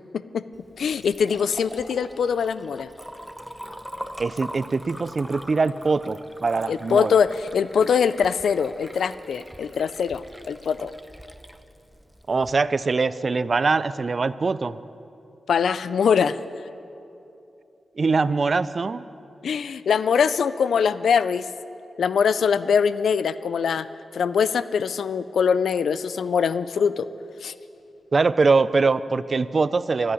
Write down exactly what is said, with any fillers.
Este tipo siempre tira el poto para las moras. Ese, este tipo siempre tira el poto para las el poto, moras. El poto es el trasero, el traste, el trasero, el poto. O sea que se le, se les va la, se le va el poto. Para las moras. ¿Y las moras son? Las moras son como las berries. Las moras son las berries negras, como las frambuesas, pero son color negro. Esos son moras, un fruto. Claro, pero, pero porque el poto se le va